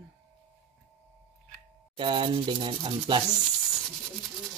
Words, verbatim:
Dan dengan amplas.